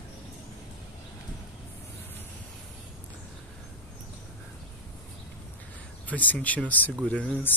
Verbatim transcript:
Vai sentindo segurança.